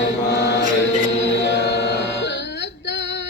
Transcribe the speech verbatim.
Maria.